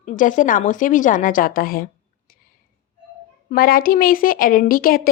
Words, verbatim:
जैसे नामों से भी जाना जाता है। मराठी में इसे एरंडी कहते हैं।